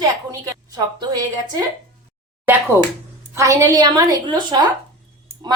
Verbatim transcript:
এখনই শক্ত হয়ে গেছে। দেখো ফাইনালি আমার এগুলো সব